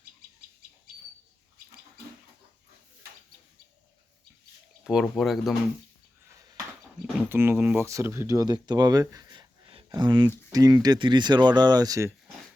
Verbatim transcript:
পরপর একদম নতুন নতুন বক্সের ভিডিও দেখতে পাবে। এখন তিনটে তিরিশের অর্ডার আছে।